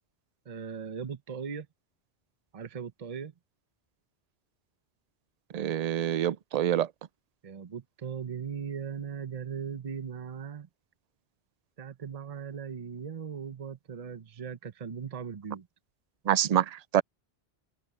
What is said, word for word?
آه يا بطاقية. عارف يا بطاقية؟ إيه يا بطاقية؟ لا. يا بطاقية أنا قلبي معاك، تعتب عليا وبترجاك، كانت في ألبوم طعم البيوت. هسمع.